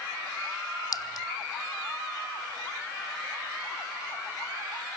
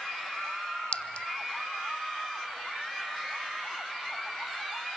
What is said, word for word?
(no speech)